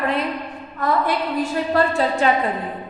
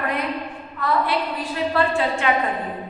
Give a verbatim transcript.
આપણે એક વિષય પર ચર્ચા કરીએ.